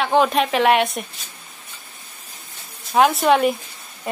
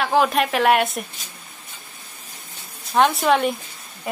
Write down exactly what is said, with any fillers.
আকৌ উঠাই পেলাই আছে ভাল ছোৱালী